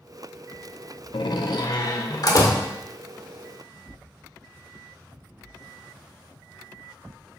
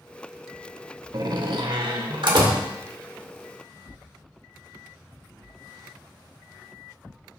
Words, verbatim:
(no speech)